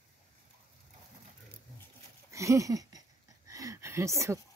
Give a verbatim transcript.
So